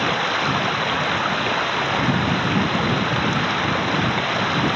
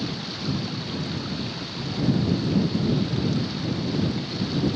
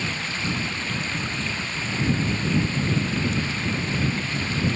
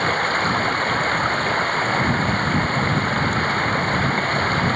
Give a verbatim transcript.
(no speech)